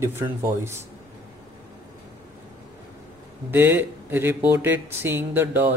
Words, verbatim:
different voice. They reported seeing the doll